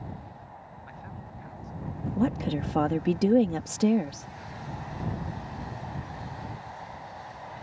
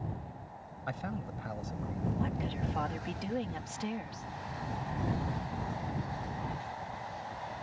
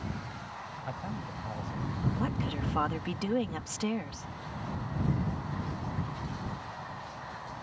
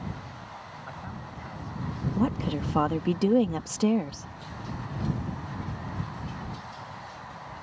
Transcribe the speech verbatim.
I found the closet. What could her father be doing upstairs?